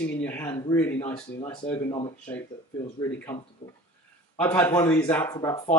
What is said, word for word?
in your hand really nicely, a nice ergonomic shape that feels really comfortable. I've had one of these out for about five